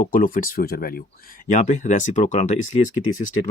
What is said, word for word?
Reciprocal of its future value. यहाँ पे reciprocal आता है, इसलिए इसकी तीसरी स्टेटमेंट